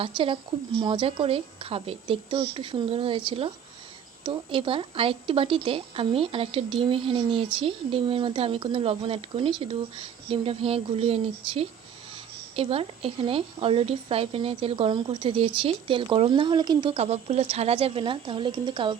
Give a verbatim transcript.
বাচ্চারা খুব মজা করে খাবে, দেখতেও একটু সুন্দর হয়েছিল। তো এবার আরেকটি বাটিতে আমি আরেকটা ডিম এখানে নিয়েছি। ডিমের মধ্যে আমি কোনো লবণ অ্যাড করিনি, শুধু ডিমটা ভেঙে গুলিয়ে নিচ্ছি। এবার এখানে অলরেডি ফ্রাই প্যানে তেল গরম করতে দিয়েছি। তেল গরম না হলে কিন্তু কাবাবগুলো ছাড়া যাবে না, তাহলে কিন্তু কাবাব